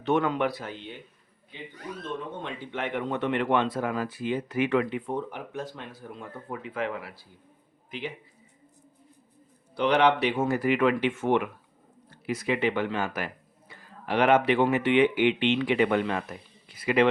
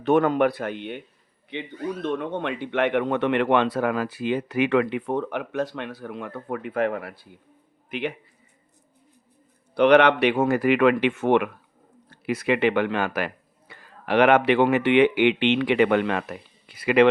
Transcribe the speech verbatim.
दो नंबर चाहिए कि उन दोनों को मल्टीप्लाई करूँगा तो मेरे को आंसर आना चाहिए थ्री ट्वेंटी फोर और प्लस माइनस करूँगा तो फोर्टी फाइव आना चाहिए। ठीक है, तो अगर आप देखोगे थ्री ट्वेंटी फोर किसके टेबल में आता है, अगर आप देखोगे तो ये एटीन के टेबल में आता है। किसके टेबल